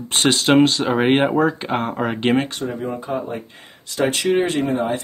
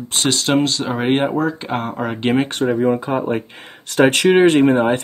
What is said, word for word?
systems already that work, uh, or gimmicks, whatever you want to call it, like stud shooters, even though I think